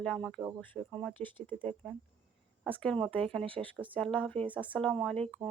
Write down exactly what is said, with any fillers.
আমাকে অবশ্যই ক্ষমার দৃষ্টিতে দেখবেন। আজকের মতো এখানে শেষ করছি। আল্লাহ হাফিজ। আসসালামু আলাইকুম।